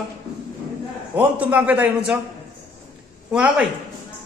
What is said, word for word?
home तुम्बाङपे दाइ हुनुहुन्छ उहाँलाई